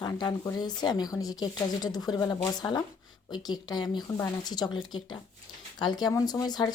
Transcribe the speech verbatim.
টান টান করে এসে আমি এখন এই যে কেকটা যেটা দুপুরবেলা বসালাম ওই কেকটাই আমি এখন বানাচ্ছি, চকলেট কেকটা। কালকে এমন সময় সাড়ে